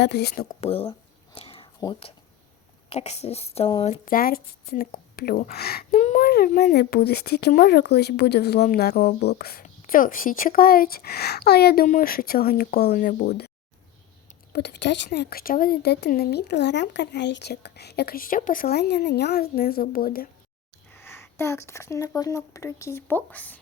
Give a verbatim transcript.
Я б, звісно, купила. От. Так що зараз це не куплю. Ну, може, в мене буде. Стільки, може, колись буде взлом на Roblox. Цього всі чекають, але я думаю, що цього ніколи не буде. Буду вдячна, якщо ви зайдете на мій телеграм-канальчик. Якщо посилання на нього знизу буде. Так, так, напевно, куплю якийсь бокс.